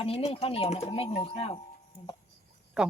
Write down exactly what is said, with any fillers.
อันนี้นึ่งข้าวเหนียวนะคะไม่หุงข้าวกล่อง